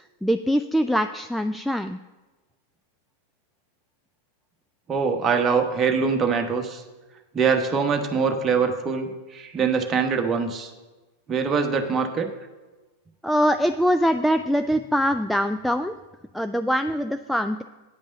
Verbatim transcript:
They tasted like sunshine. Oh, I love heirloom tomatoes. They are so much more flavorful than the standard ones. Where was that market? Uh, it was at that little park downtown, uh, the one with the fountain.